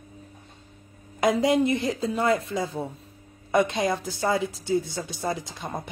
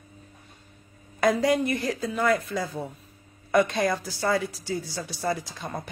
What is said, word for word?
And then you hit the ninth level. Okay, I've decided to do this. I've decided to cut my